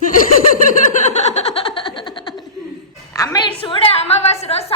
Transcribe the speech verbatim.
అమ్మ ఇటు చూడే అమావాస్య రోజు